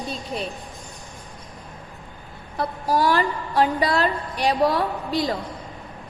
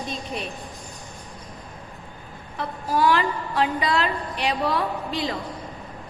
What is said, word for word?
दिखे अब on, under, above, below.